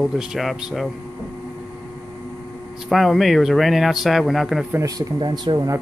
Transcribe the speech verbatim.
this job, so it's fine with me. It was raining outside. We're not going to finish the condenser. We're not